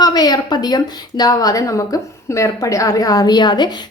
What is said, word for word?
ആ വിയർപ്പധികം ഇതാവാതെ നമുക്ക് വിയർപ്പടി അറി അറിയാതെ